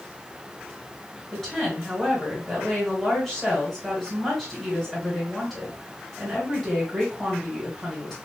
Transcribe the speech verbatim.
The ten, however, that lay in the large cells got as much to eat as ever they wanted, and every day a great quantity of honey was